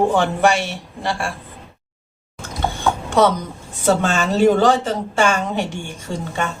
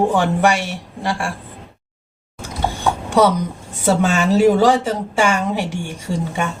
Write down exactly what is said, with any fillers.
อ่อนวัยนะคะพร้อมสมานริ้วรอยต่างๆให้ดีขึ้นค่ะ